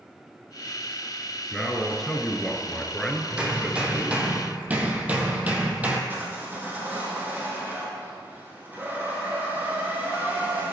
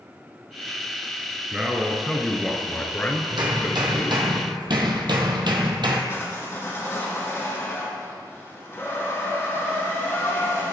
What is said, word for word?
Now I'll tell you what, my friend.